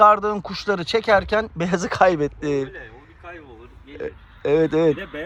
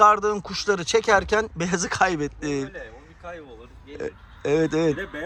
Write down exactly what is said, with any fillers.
Çıkardığın kuşları çekerken beyazı kaybetti. Öyle, o bir kaybolur, gelir. Evet evet.